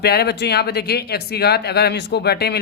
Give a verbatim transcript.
प्यारे बच्चों यहाँ पे देखिए एक्स की घात अगर हम इसको बटे में